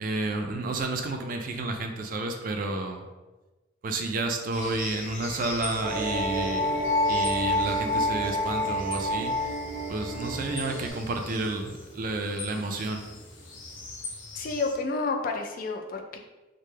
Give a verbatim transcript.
Eh, o sea, no es como que me fije en la gente, ¿sabes? Pero pues si ya estoy en una sala y, y la gente se espanta o así, pues no sé, ya hay que compartir el- la, la emoción. Sí, opino parecido, porque